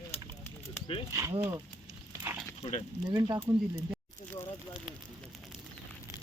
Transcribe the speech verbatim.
नवीन टाकून दिले.